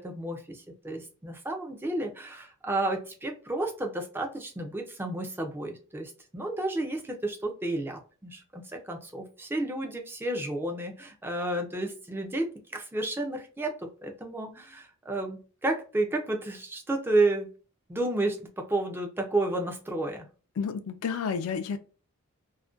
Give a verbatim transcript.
этом офисе. То есть на самом деле, а, тебе просто достаточно быть самой собой. То есть, ну, даже если ты что-то и ляпнешь, в конце концов, все люди, все жены, э, то есть людей таких совершенных нету. Поэтому, э, как ты, как вот, что ты думаешь по поводу такого настроя? Ну да, я я